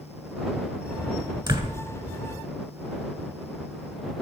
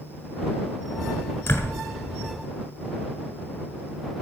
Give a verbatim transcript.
(no speech)